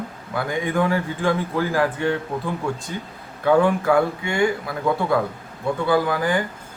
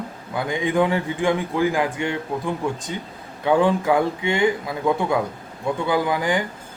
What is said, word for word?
মানে এই ধরনের ভিডিও আমি করি না, আজকে প্রথম করছি। কারণ কালকে মানে গতকাল গতকাল মানে